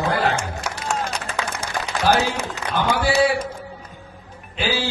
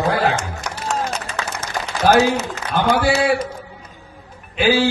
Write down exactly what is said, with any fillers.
তাই আমাদের এই